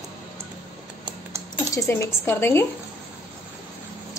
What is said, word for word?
अच्छे से मिक्स कर देंगे।